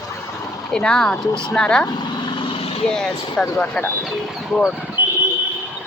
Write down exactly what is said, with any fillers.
ఏనా చూస్తున్నారా? ఎస్ అదిగో అక్కడ బోర్డ్.